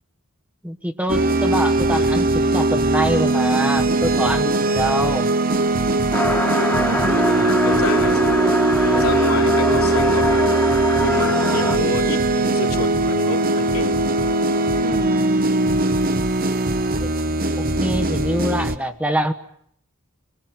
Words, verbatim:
Thì tôi tôi bảo tôi toàn ăn trứng gà tầm nay rồi mà tôi có ăn gì đâu.我在外头我在买那个鲜肉，美国一一只蠢很多很便宜。Ừm, ok thì lưu lại là là làm